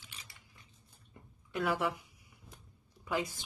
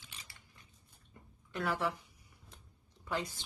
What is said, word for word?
another place.